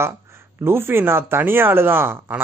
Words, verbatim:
Luffy நான் தனியாக ஆளு தான், ஆனால்